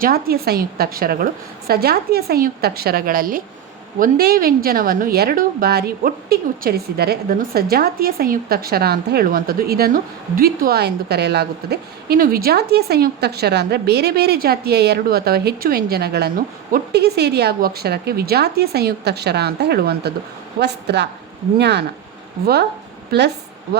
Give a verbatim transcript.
ಜಾತಿಯ ಸಂಯುಕ್ತಾಕ್ಷರಗಳು. ಸಜಾತಿಯ ಸಂಯುಕ್ತಾಕ್ಷರಗಳಲ್ಲಿ ಒಂದೇ ವ್ಯಂಜನವನ್ನು ಎರಡು ಬಾರಿ ಒಟ್ಟಿಗೆ ಉಚ್ಚರಿಸಿದರೆ ಅದನ್ನು ಸಜಾತಿಯ ಸಂಯುಕ್ತಾಕ್ಷರ ಅಂತ ಹೇಳುವಂಥದ್ದು. ಇದನ್ನು ದ್ವಿತ್ವ ಎಂದು ಕರೆಯಲಾಗುತ್ತದೆ. ಇನ್ನು ವಿಜಾತಿಯ ಸಂಯುಕ್ತಾಕ್ಷರ ಅಂದರೆ ಬೇರೆ ಬೇರೆ ಜಾತಿಯ ಎರಡು ಅಥವಾ ಹೆಚ್ಚು ವ್ಯಂಜನಗಳನ್ನು ಒಟ್ಟಿಗೆ ಸೇರಿಯಾಗುವ ಅಕ್ಷರಕ್ಕೆ ವಿಜಾತಿಯ ಸಂಯುಕ್ತಾಕ್ಷರ ಅಂತ ಹೇಳುವಂಥದ್ದು. ವಸ್ತ್ರ, ಜ್ಞಾನ, ವ ಪ್ಲಸ್ ವ